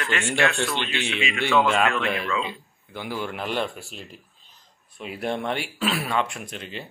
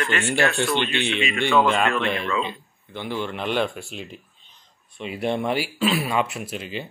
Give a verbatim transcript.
So இந்த facility வந்து இந்த ஆப்பில் இருக்குது. இது வந்து ஒரு நல்ல ஃபெசிலிட்டி. ஸோ இதை மாதிரி ஆப்ஷன்ஸ் இருக்குது.